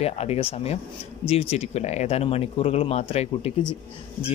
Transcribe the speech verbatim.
അധിക സമയം ജീവിച്ചിരിക്കില്ല. ഏതാനും മണിക്കൂറുകൾ മാത്രമേ കുട്ടിക്ക്